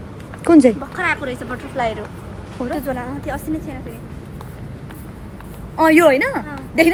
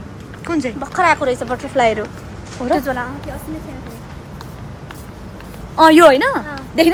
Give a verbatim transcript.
कुन चाहिँ भर्खर आएको रहेछ बटरफ्लाईहरू हो र? त्यो झोलामा के अस्ति नै थिएन फेरि। अँ यो होइन